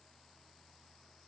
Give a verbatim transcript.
(no speech)